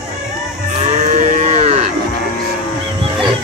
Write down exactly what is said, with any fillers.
(no speech)